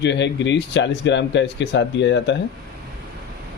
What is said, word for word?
जो है ग्रीस चालीस ग्राम का इसके साथ दिया जाता है।